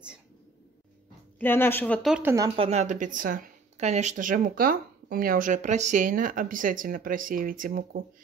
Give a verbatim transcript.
Для нашего торта нам понадобится, конечно же, мука. У меня уже просеяна. Обязательно просеивайте муку.